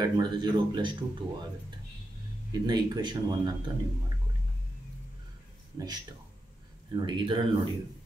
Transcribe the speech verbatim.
Add ಮಾಡಿದ್ರೆ zero plus two two ಆಗುತ್ತೆ. ಇದನ್ನ ಈಕ್ವೇಷನ್ ಒನ್ ಅಂತ ನೀವು ಮಾಡ್ಕೊಳ್ಳಿ. ನೆಕ್ಸ್ಟು ನೋಡಿ, ಇದರಲ್ಲಿ ನೋಡಿ